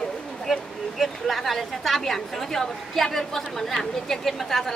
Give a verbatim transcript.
gate gate खुला हालेर चाहिँ चाबी हामीसँग थियो अब क्याबेर पसल भनेर हामीले त्यो गेटमा चाचा